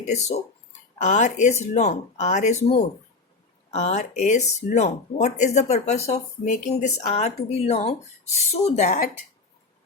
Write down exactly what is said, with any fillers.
It is so. R is long. R is more. R is long. What is the purpose of making this R to be long? So that